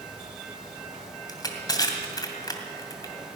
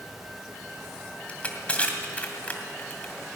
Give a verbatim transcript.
(no speech)